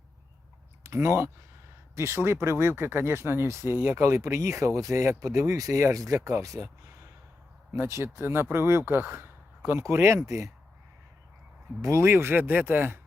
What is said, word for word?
Но пішли прививки, звісно, не всі. Я коли приїхав, оце як подивився, я аж злякався. Значить, на прививках конкуренти були вже десь